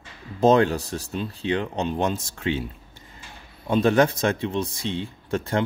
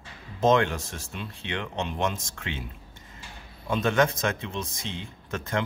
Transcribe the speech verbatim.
boiler system here on one screen. On the left side you will see the temperature